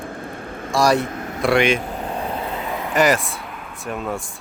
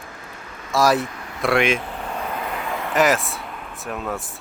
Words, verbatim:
ай три ес. Це у нас